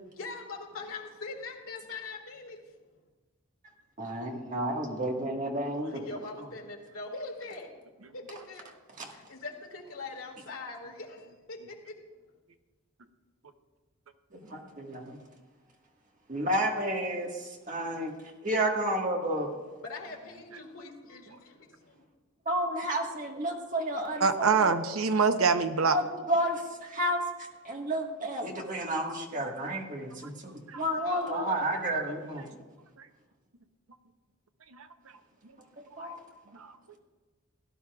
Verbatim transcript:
Yeah, motherfucker, I'm sitting up there by that baby. Alright, no, I was dead there that day. Your mama sitting in the snow. Who is that? It's just the cookie lady, I'm sorry. My ass, um, here I come, little. But I had paid you, please. Go in the house and look for your other. Uh-uh, she must got me blocked. Go in the house and look at. It depends on who she got a drink with, too, too. No, no, no. Uh-huh, I got a drink.